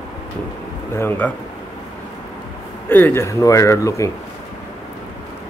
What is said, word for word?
লেহেঙ্গা এই যে নোয়্যারার লুকিং